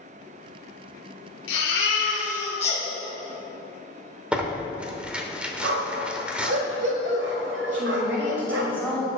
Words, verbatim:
She's ready to dazzle.